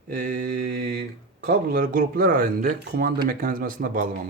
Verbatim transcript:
Ee, kabloları gruplar halinde kumanda mekanizmasına bağlamamız